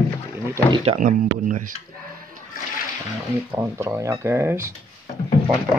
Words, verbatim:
Ini tadi tidak ngembun guys. Nah, ini kontrolnya guys. Kontrol